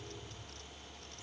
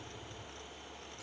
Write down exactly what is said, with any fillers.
(no speech)